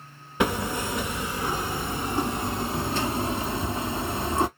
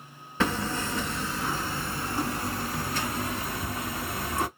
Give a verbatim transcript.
(no speech)